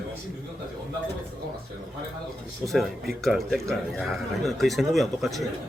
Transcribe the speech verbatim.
이십육 년까지 언나 꺼냈어. 꺼놨어요. 활용하다가 보세요. 빛깔, 때깔. 야, 이건 거의 생고기랑 똑같이.